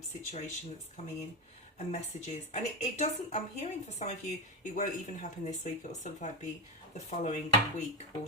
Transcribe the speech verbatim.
situation that's coming in and messages. And it, it doesn't, I'm hearing for some of you, it won't even happen this week. It will sometimes be the following week or